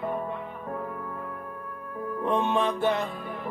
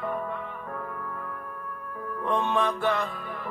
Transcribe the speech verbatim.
Oh my God.